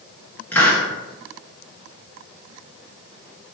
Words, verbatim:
(no speech)